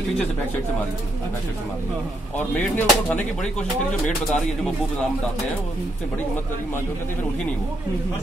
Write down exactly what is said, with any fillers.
पीछे से back side से मारी थी, बैक साइड से मारी और मेड ने उनको उठाने की बड़ी कोशिश करी। जो मेड बता रही है, जो बब्बू नाम बताते हैं, उसने बड़ी हिम्मत करी, मां जो कहती है फिर उठी नहीं वो।